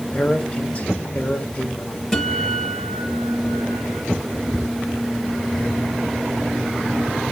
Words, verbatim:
Error eight, error eight.